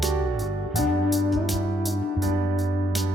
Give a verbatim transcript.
(no speech)